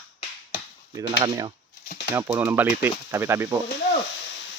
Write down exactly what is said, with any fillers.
Dito na kami oh. Yan, puno ng baliti. Tabi-tabi po.